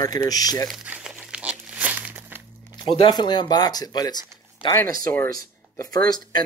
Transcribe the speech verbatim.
marketer shit. We'll definitely unbox it, but it's Dinosaurs, the first and